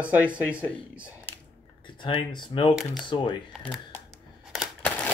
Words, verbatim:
S A C Cs. Contains milk and soy.